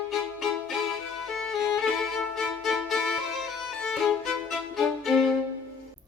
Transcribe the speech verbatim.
(no speech)